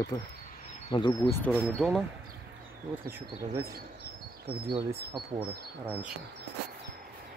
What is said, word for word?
на другую сторону дома. И вот хочу показать, как делались опоры раньше.